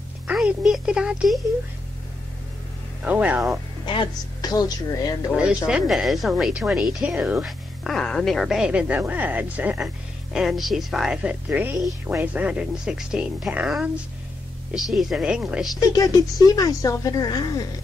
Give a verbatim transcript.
I admit that I do. Oh, well, that's culture and or Lucinda's only twenty-two. Ah, a mere babe in the woods. Uh, and she's five foot three, weighs one hundred sixteen pounds. She's of English. I think I could see myself in her eyes.